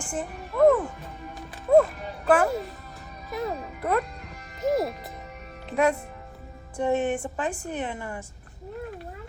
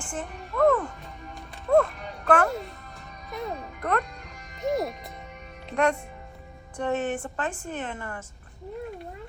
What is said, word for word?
Oh, oh, come. Good. Pink. That's so spicy or not? No.